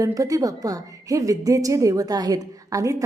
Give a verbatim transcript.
गणपती बाप्पा हे विद्येचे देवता आहेत आणि